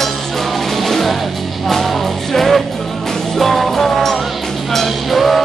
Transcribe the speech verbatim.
So let I'll take the sword and go.